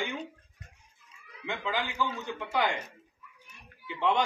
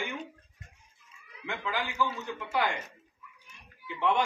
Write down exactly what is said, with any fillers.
हूँ, मैं पढ़ा लिखा हूँ, मुझे पता है कि बाबा